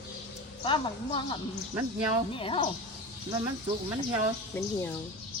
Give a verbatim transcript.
ป้าหมักม่วงมันเหี่ยวนี่เฮามันมันสุกมันเหี่ยวมันเหี่ยว